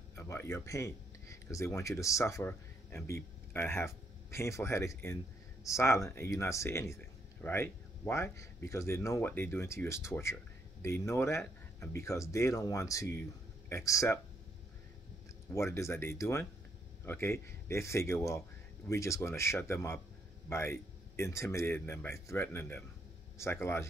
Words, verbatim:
about your pain, because they want you to suffer and be uh, have painful headaches in silence and you not say anything, right? Why? Because they know what they're doing to you is torture. They know that, and because they don't want to accept what it is that they're doing, okay, they figure, well, we're just going to shut them up by intimidating them, by threatening them psychologically.